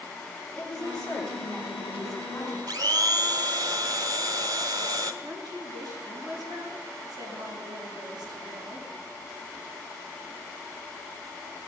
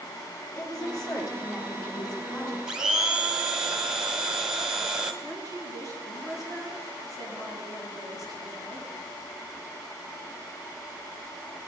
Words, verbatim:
It was absurd to connect with the basic logic. "Don't you wish he was gone?" said all the little boys to each other.